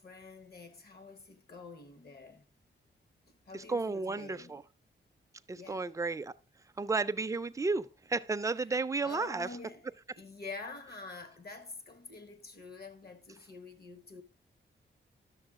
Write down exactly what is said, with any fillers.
Friend X, how is it going there? How It's do you feel going today? wonderful. It's Yeah. going great. I- I'm glad to be here with you. Another day we Oh, alive. yeah. Yeah, that's completely true. I'm glad to hear with you too.